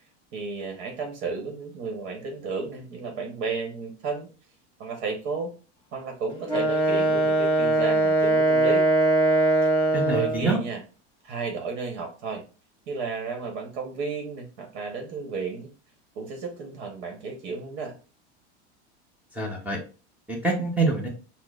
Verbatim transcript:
Thì, à, hãy tâm sự với những người mà bạn tin tưởng nè, như là bạn bè, người thân hoặc là thầy cô, hoặc là cũng có thể nói chuyện với những cái chuyên gia mà tư vấn tâm lý. Đôi khi Hiểu. nha, thay đổi nơi học thôi, như là ra ngoài bạn công viên nè, hoặc là đến thư viện cũng sẽ giúp tinh thần bạn dễ chịu hơn đó. Ra là vậy. Cái cách thay đổi này